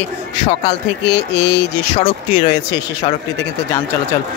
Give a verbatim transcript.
সকাল থেকে এই যে সড়কটি রয়েছে সেই সড়কটিতে কিন্তু যান চলাচল